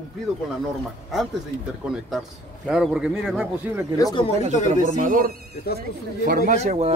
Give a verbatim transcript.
cumplido con la norma antes de interconectarse. Claro, porque mire, no, no es posible que el es como ahorita del transformador, estás construyendo farmacia Guadalajara.